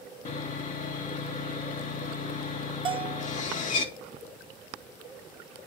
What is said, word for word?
(no speech)